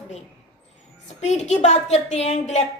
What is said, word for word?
में। स्पीड की बात करते हैं,